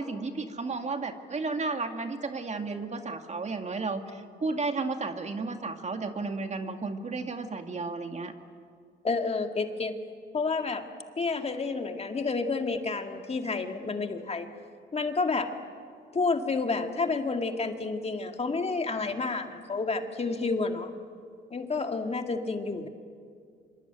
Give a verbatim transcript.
สิ่งที่ผิด เขามองว่าแบบ เฮ้ย เราน่ารักนะที่จะพยายามเรียนรู้ภาษาเขา อย่างน้อยเราพูดได้ทั้งภาษาตัวเอง ทั้งภาษาเขา แต่คนอเมริกันบางคนพูดได้แค่ภาษาเดียว อะไรเงี้ย เออ ๆ เก็ต ๆ เพราะว่าแบบ พี่อะเคยได้ยินมาเหมือนกัน พี่เคยมีเพื่อนอเมริกันที่ไทย ม มันมาอยู่ไทย มันก็แบบพูดฟีลแบบ ถ้าเป็นคนอเมริกันจริง ๆ อะ เขาไม่ได้อะไรมาก เขาแบบชิล ๆ อะเนาะ งั้นก็ เออ น่าจะจริงอยู่